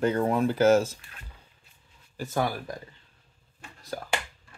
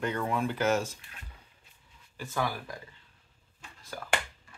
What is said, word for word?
bigger one because it sounded better. So